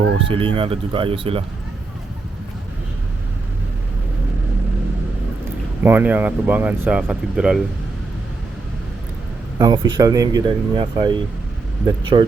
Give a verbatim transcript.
So silingan ra jud kaayo sila. Mao ni ang atubangan sa katedral. Ang official name gid niya kay The Church